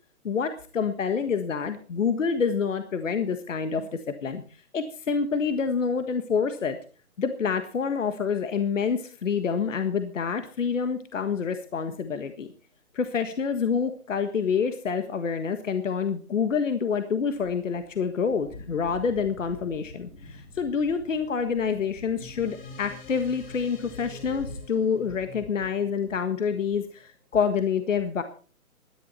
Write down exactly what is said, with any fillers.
What's compelling is that Google does not prevent this kind of discipline, it simply does not enforce it. The platform offers immense freedom, and with that freedom comes responsibility. Professionals who cultivate self awareness can turn Google into a tool for intellectual growth rather than confirmation. So, do you think organizations should actively train professionals to recognize and counter these cognitive